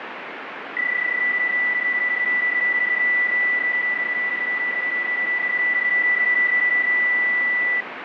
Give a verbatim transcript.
(no speech)